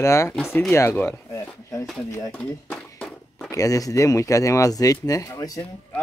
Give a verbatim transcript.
Pra incendiar agora. É, quero incendiar aqui. Quer incendiar muito, quer ter um azeite, né?